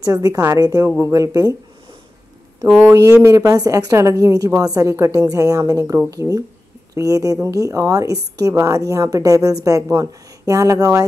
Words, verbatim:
दिखा रहे थे वो गूगल पे। तो ये मेरे पास एक्स्ट्रा लगी हुई थी, बहुत सारी कटिंग्स हैं यहाँ मैंने ग्रो की हुई, तो ये दे दूँगी। और इसके बाद यहाँ पे डेविल्स बैकबोन यहाँ लगा हुआ है।